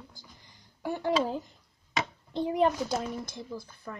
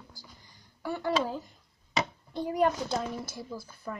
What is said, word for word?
Um, anyway, here we have the dining table with the frying